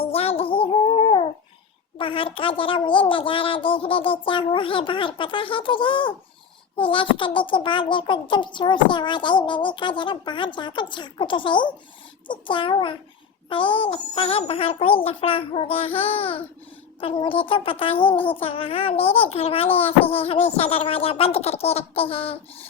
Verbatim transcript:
याद ही हूँ। बाहर का जरा मुझे नजारा देखने दे, क्या हुआ है बाहर पता है तुझे? रिलैक्स करने के बाद मेरे को एकदम जोर से आवाज आई, मैंने कहा जरा बाहर जाकर झांकू तो सही कि क्या हुआ। अरे लगता है बाहर कोई लफड़ा हो गया है, पर मुझे तो पता ही नहीं चल रहा। मेरे घर वाले ऐसे हैं, हमेशा दरवाजा बंद करके रखते हैं,